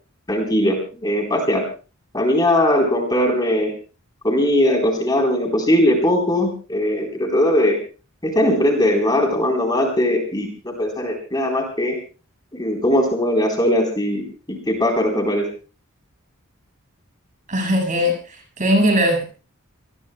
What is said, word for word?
tranquilo, eh, pasear, caminar, comprarme comida, cocinarme lo posible, poco, eh, pero tratar de estar enfrente del mar tomando mate y no pensar en nada más que en cómo se mueven las olas y, y qué pájaros aparecen. Ay, qué, qué bien que lo,